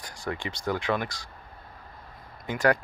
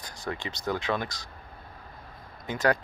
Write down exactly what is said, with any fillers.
so it keeps the electronics intact.